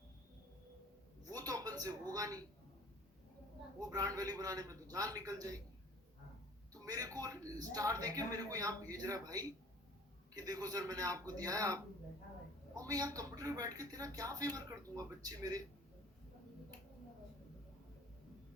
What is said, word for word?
वो तो अपन से होगा नहीं, वो ब्रांड वैल्यू बनाने में तो जान निकल जाएगी। तो मेरे को स्टार देके मेरे को यहाँ भेज रहा है भाई कि देखो सर मैंने आपको दिया है, आप, और मैं यहाँ कंप्यूटर में बैठ के तेरा क्या फेवर कर दूंगा बच्चे मेरे।